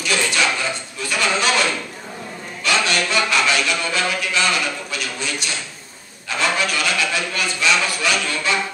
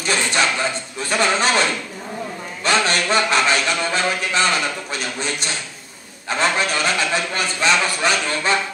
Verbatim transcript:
Ngere chamba usema na nobody bana iwa abaika no baro chikala na tukonya wecha abafanya wana katali kwanza baba sura nyomba